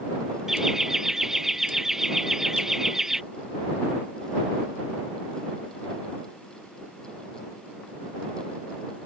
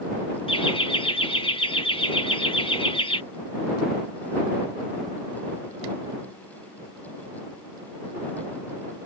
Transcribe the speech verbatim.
(no speech)